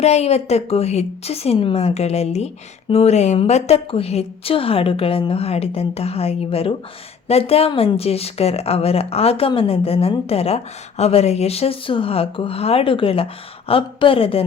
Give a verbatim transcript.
ನೂರ ಐವತ್ತಕ್ಕೂ ಹೆಚ್ಚು ಸಿನಿಮಾಗಳಲ್ಲಿ ನೂರ ಎಂಬತ್ತಕ್ಕೂ ಹೆಚ್ಚು ಹಾಡುಗಳನ್ನು ಹಾಡಿದಂತಹ ಇವರು ಲತಾ ಮಂಗೇಶ್ಕರ್ ಅವರ ಆಗಮನದ ನಂತರ ಅವರ ಯಶಸ್ಸು ಹಾಗೂ ಹಾಡುಗಳ ಅಬ್ಬರದ